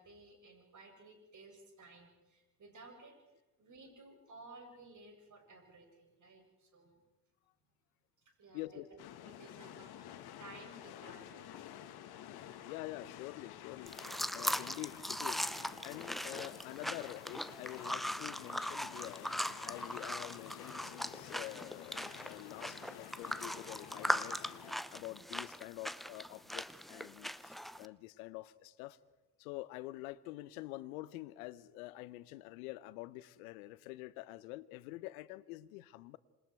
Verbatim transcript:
day and quietly tells time. Without it, we do all we late for everything, right? So yeah, Yes, yes. definitely it is the time without time. Yeah, yeah, surely, surely. Uh, indeed, it is. And uh, another, which I would like to mention here, as we are mentioning since uh, uh, last uh, twenty to twenty-five minutes about these kind of uh, objects and uh, this kind of stuff. So I would like to mention one more thing, as uh, I mentioned earlier about the fr- refrigerator as well. Everyday item is the humble.